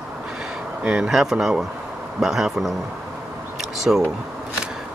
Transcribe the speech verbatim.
in half an hour, about half an hour. So